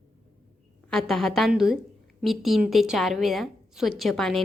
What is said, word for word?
आता हा तांदूळ मी तीन ते चार वेळा स्वच्छ पाण्याने